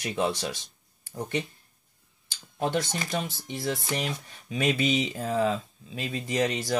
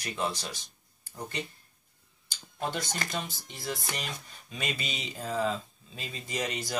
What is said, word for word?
gastric ulcers. Okay, other symptoms is the same. Maybe uh, maybe there is a